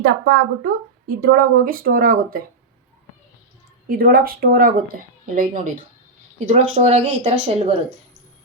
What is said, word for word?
ದಪ್ಪ ಆಗ್ಬಿಟ್ಟು ಇದ್ರೊಳಗೆ ಹೋಗಿ ಸ್ಟೋರ್ ಆಗುತ್ತೆ, ಇದ್ರೊಳಗೆ ಸ್ಟೋರ್ ಆಗುತ್ತೆ. ಇಲ್ಲ ಇದು ನೋಡಿ, ಇದು ಇದ್ರೊಳಗೆ ಸ್ಟೋರ್ ಆಗಿ ಈ ಥರ ಶೆಲ್ ಬರುತ್ತೆ.